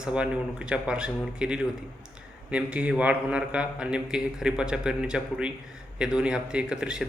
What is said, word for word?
सभा निवडणुकीच्या पार्श्वभूमीवर केलेली होती. नेमकी ही वाढ होणार का आणि नेमके हे खरीपाच्या पेरणीच्या पूर्वी हे दोन्ही हप्ते एकत्रित